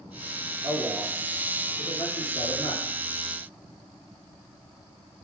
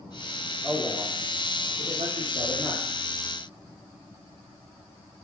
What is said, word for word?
Oh wow, it must be so, isn't it?